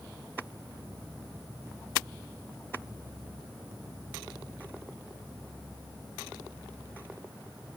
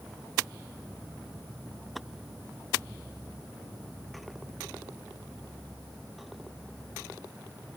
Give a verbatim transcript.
(no speech)